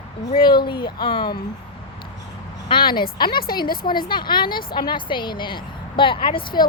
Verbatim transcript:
really um honest. I'm not saying this one is not honest, I'm not saying that, but I just feel